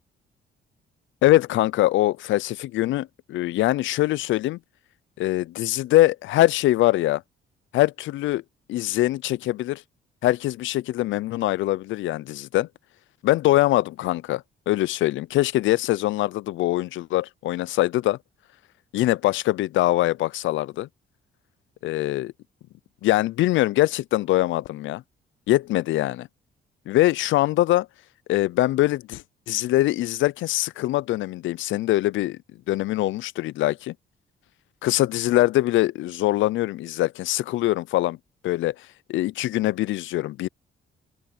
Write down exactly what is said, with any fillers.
Evet kanka, o felsefik yönü, e, yani şöyle söyleyeyim, e, dizide her şey var ya, her türlü izleyeni çekebilir, herkes bir şekilde memnun ayrılabilir yani diziden. Ben doyamadım kanka, öyle söyleyeyim. Keşke diğer sezonlarda da bu oyuncular oynasaydı da yine başka bir davaya baksalardı. E, Yani bilmiyorum, gerçekten doyamadım ya, yetmedi yani. Ve şu anda da e, ben böyle dizileri izlerken sıkılma dönemindeyim. Senin de öyle bir dönemin olmuştur illaki. Kısa dizilerde bile zorlanıyorum izlerken. Sıkılıyorum falan böyle. E, iki güne bir izliyorum. Bir